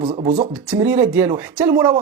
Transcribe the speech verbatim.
بزوق التمريرات ديالو حتى المراوغه